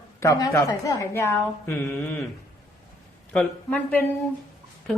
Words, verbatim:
ไม่งั้นใส่เสื้อแขนยาวอืมก็มันเป็น